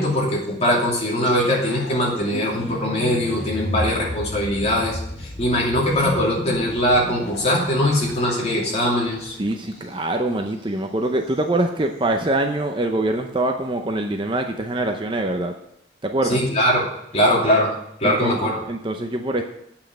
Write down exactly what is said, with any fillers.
porque para conseguir una beca tienes que mantener un promedio, tienen varias responsabilidades. Imagino que para poder obtenerla concursaste, ¿no? Hiciste una serie de exámenes. Sí, sí, claro, manito. Yo me acuerdo que... ¿Tú te acuerdas que para ese año el gobierno estaba como con el dilema de quitar generaciones, ¿verdad? ¿Te acuerdas? Sí, claro, claro, claro, claro que me Entonces, acuerdo. entonces yo por,